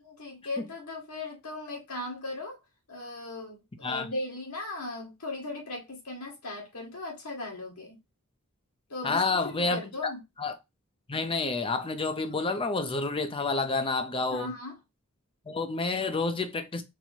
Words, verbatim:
ठीक है, तो तो फिर तुम एक काम करो, हाँ डेली ना थोड़ी थोड़ी प्रैक्टिस करना स्टार्ट कर दो, अच्छा गा लोगे। तो अभी से हाँ शुरू मैं कर अभी दो। हाँ, नहीं नहीं, आपने जो अभी बोला ना वो जरूरी था वाला गाना आप गाओ, हाँ हाँ। तो मैं रोज ही प्रैक्टिस